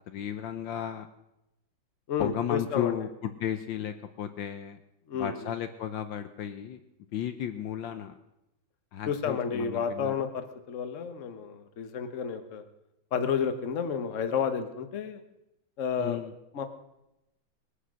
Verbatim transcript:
తీవ్రంగా హ్మ్. పొగమంచు చూస్తామండి. పుట్టేసి, లేకపోతే హ్మ్. వర్షాలెక్కువగా పడిపోయి, వీటి మూలాన యాక్సిడెంట్స్ చూసామండి. ఈ ఏమన్నా వాతావరణ విన్నారా? పరిస్థితుల వల్ల మేము రీసెంట్‌గానే ఒక పది రోజుల కింద మేము హైదరాబాద్ ఎళ్తుంటే ఆహ్, హ్మ్. మా